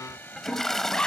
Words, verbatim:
(no speech)